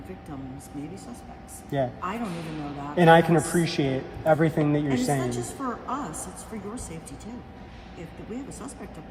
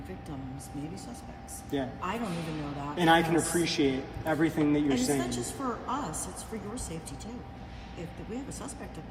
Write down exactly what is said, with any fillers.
victims, maybe suspects. Yeah. I don't even know that. And I can appreciate everything that you're saying. And it's not just for us, it's for your safety too. If we have a suspect up